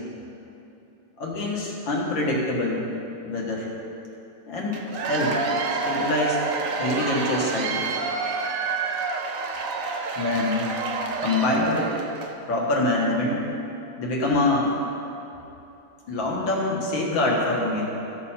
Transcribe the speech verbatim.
against unpredictable weather and help stabilize agriculture cycle when combined with proper management they become a long-term safeguard for again.